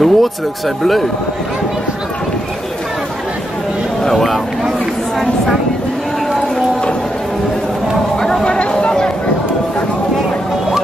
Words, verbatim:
The water looks so blue. Oh wow.